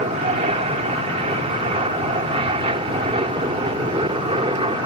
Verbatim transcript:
(no speech)